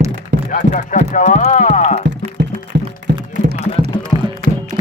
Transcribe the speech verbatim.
Siak, siak, siak, siak.